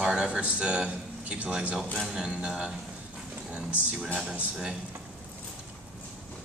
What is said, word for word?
Hard efforts to keep the legs open and, uh, and see what happens today.